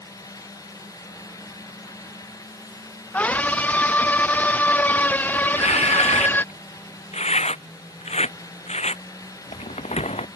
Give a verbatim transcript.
(no speech)